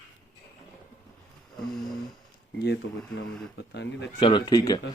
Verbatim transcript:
ये तो इतना मुझे पता नहीं। चलो ठीक है।